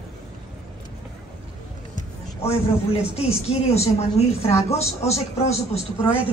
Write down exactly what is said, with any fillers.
Ο Ευρωβουλευτής κύριος Εμμανουήλ Φράγκος, ως εκπρόσωπος του Προέδρου